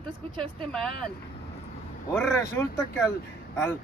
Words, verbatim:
Te escuchaste mal. Ahora resulta que al, al